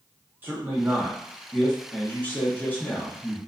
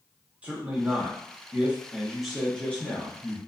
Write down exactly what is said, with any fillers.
Certainly not. If, and you said just now, you